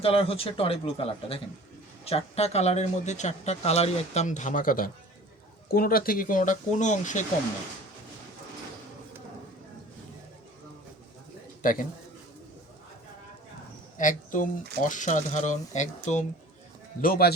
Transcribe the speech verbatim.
Colour হচ্ছে টরে blue কালারটা, দেখেন চারটা কালারের মধ্যে চারটা কালারই একদম ধামাকাদার, কোনোটা থেকে কোনোটা কোনো অংশে কম না। দেখেন একদম অসাধারণ, একদম লো বাজেট